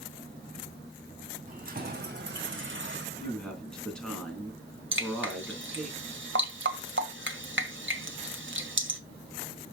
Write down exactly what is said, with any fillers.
You haven't the time, or I the patience.